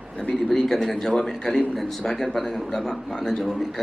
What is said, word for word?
Nabi diberikan dengan jawami' kalim, dan sebahagian pandangan ulama makna jawami' kalim